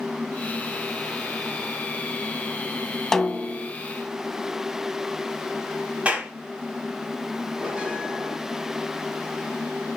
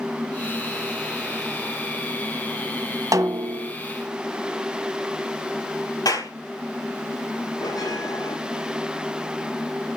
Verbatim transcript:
(no speech)